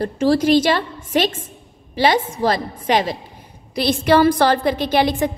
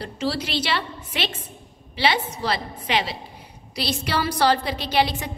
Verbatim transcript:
तो to three जा six plus one seven. तो इसको हम सॉल्व करके क्या लिख सकते हैं?